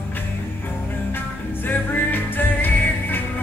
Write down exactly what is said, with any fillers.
Every day